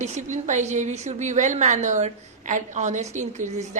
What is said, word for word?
Discipline पाहिजे. We should be well mannered and honesty increases the